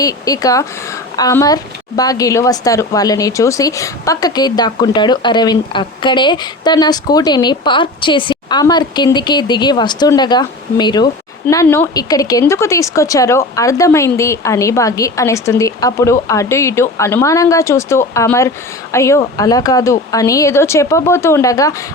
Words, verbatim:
ఇక అమర్ భాగ్యలు వస్తారు. వాళ్ళని చూసి పక్కకి దాక్కుంటాడు అరవింద్. అక్కడే తన స్కూటీని పార్క్ చేసి అమర్ కిందికి దిగి వస్తుండగా మీరు నన్ను ఇక్కడికి ఎందుకు తీసుకొచ్చారో అర్థమైంది అని భాగ్య అనేస్తుంది. అప్పుడు అటు ఇటు అనుమానంగా చూస్తూ అమర్ అయ్యో అలా కాదు అని ఏదో చెప్పబోతూ ఉండగా